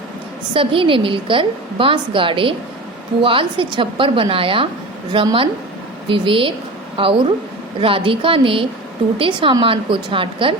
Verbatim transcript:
सभी ने मिलकर बांस गाड़े, पुआल से छप्पर बनाया। रमन, विवेक और राधिका ने टूटे सामान को छांटकर